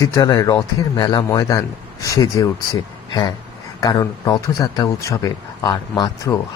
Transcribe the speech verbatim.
বিদ্যালয়ে রথের মেলা ময়দান সেজে উঠছে। হ্যাঁ, কারণ রথযাত্রা উৎসবের আর মাত্র